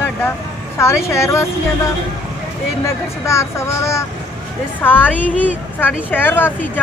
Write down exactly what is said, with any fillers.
ਸਾਡਾ ਸਾਰੇ ਸ਼ਹਿਰ ਵਾਸੀਆਂ ਦਾ ਤੇ ਨਗਰ ਸੁਧਾਰ ਸਭਾ ਦਾ ਤੇ ਸਾਰੀ ਹੀ ਸਾਡੀ ਸ਼ਹਿਰ ਵਾਸੀ